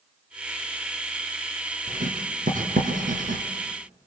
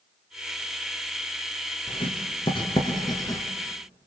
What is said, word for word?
(no speech)